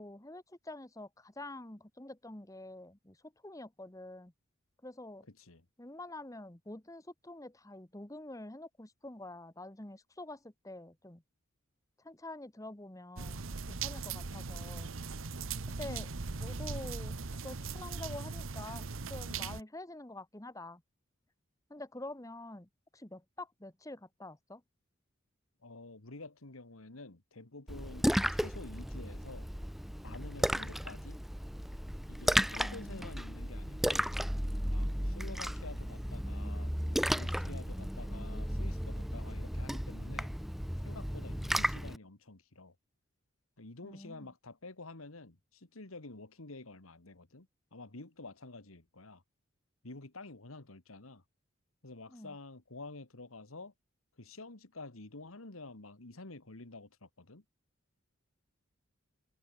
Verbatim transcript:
어, 해외 출장에서 가장 걱정됐던 게 이 소통이었거든. 그래서 그치. 웬만하면 모든 소통에 다 이 녹음을 해놓고 싶은 거야. 나중에 숙소 갔을 때 좀 찬찬히 들어보면 괜찮을 것 같아서. 근데 너도 그거 추천한다고 하니까 좀 마음이 편해지는 것 같긴 하다. 근데 그러면 혹시 몇 박 며칠 갔다 왔어? 어, 우리 같은 경우에는 대부분 최소 이 주에서 많으면 사 주까지 이게 학교에서만 있는 게 아니고 막 슬로바키아도 갔다가 bul가리아도 갔다가 스위스도 갔다가 이렇게 하기 때문에 생각보다 이동 시간이 엄청 길어. 그러니까 이동 시간 음, 막 다 빼고 하면은 실질적인 워킹 데이가 얼마 안 되거든. 아마 미국도 마찬가지일 거야. 미국이 땅이 워낙 넓잖아. 그래서 음. 막상 공항에 들어가서 그 시험지까지 이동하는 데만 막 이, 삼 일 걸린다고 들었거든.